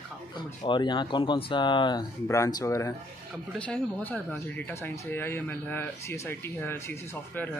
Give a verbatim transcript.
और यहाँ कौन कौन सा ब्रांच वगैरह है? कंप्यूटर साइंस में बहुत सारे ब्रांच है, डेटा साइंस है, आई एम एल है, सी एस आई टी है, सी एस सी सॉफ्टवेयर है।